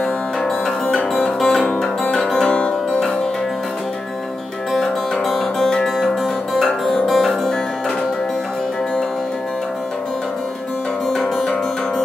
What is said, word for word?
(no speech)